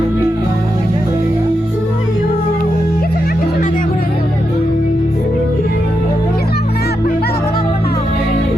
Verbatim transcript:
(no speech)